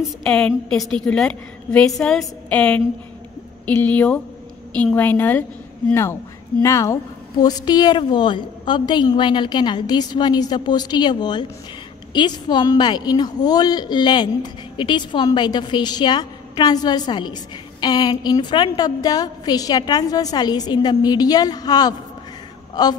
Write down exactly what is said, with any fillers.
and testicular vessels and ilioinguinal nerve. Now posterior wall of the inguinal canal, this one is the posterior wall, is formed by, in whole length it is formed by the fascia transversalis, and in front of the fascia transversalis, in the medial half of